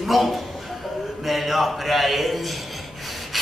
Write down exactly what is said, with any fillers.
Bom, melhor pra ele.